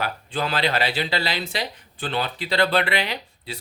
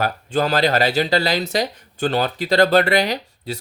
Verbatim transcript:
जो हमारे horizontal lines है जो नॉर्थ की तरफ बढ़ रहे हैं,